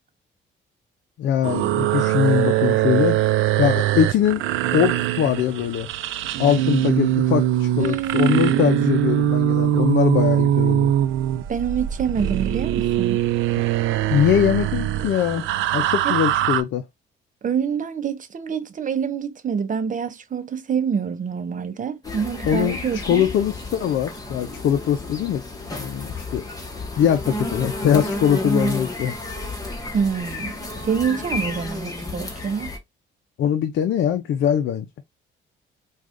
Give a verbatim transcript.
Ya bir düşüneyim bakayım şöyle. Ya Eti'nin Orbs var ya böyle. Altın paket ufak çikolatası. Onları tercih ediyorum ben genelde. Onlar bayağı güzel oluyor. Ben onu hiç yemedim biliyor musun? Niye yemedin ki ya? Ay çok güzel çikolata. Önünden geçtim geçtim elim gitmedi. Ben beyaz çikolata sevmiyorum normalde. Ama Onun korkuyordum. çikolatalısı da var. Ya çikolatalısı değil mi? İşte diğer paketi var. Beyaz çikolatalı olması. Hmm. Deneyeceğim o zaman o çikolatayı. Onu bir dene ya. Güzel bence.